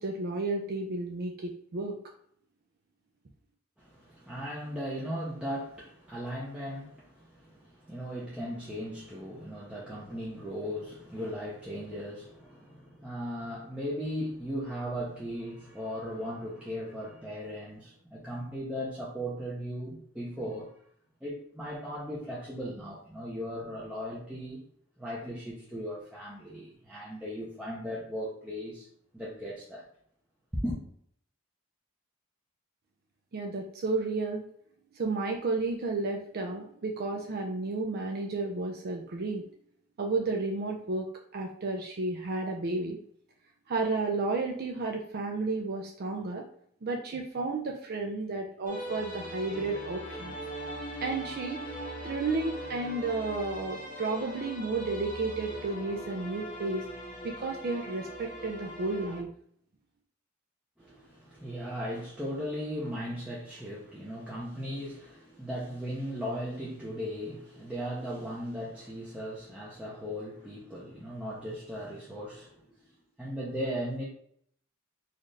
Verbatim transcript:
that loyalty will make it work. And uh, you know that alignment, you know it can change too. You know the company grows, your life changes. Uh, maybe you have a kids or want to care for parents. A company that supported you before, it might not be flexible now. You know your uh, loyalty rightly shifts to your family, and uh, you find that workplace that gets that. Yeah, that's so real. So my colleague uh, left uh, because her new manager was agreed about the remote work after she had a baby. Her uh, loyalty, her family was stronger, but she found the firm that offered the hybrid options. And she, thrilling and uh, probably more dedicated to his uh, new place because they have respected the whole life. Yeah, it's totally mindset shift. You know, companies that win loyalty today, they are the one that sees us as a whole people. You know, not just a resource. And they